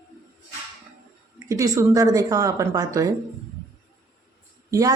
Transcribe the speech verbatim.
किती सुंदर देखावा आपण पाहतोय. या